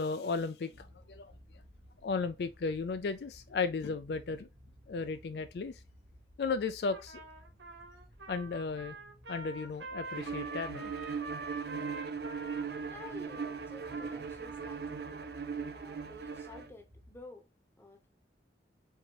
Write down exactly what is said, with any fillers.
uh, Olympic Olympic, uh, you know, judges. I deserve better uh, rating at least. You know, this sucks under under you know appreciate talent.